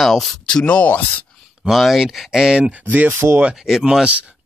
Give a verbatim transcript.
south to north, right? And therefore it must